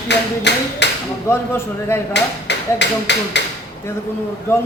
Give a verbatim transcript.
আমার দশ বছরের গাড়িটা একদম চলছে, কোনো জল